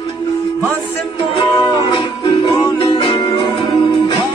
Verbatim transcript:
(no speech)